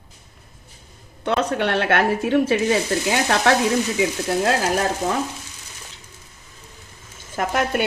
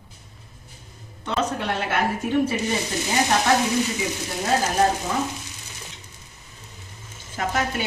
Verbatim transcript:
தோசைக்கல் நல்லா காஞ்சிச்சு. இரும்பு சட்டி தான் எடுத்திருக்கேன். சப்பாத்தி இரும்பு சட்டி எடுத்துக்கோங்க, நல்லாயிருக்கும். சப்பாத்திலே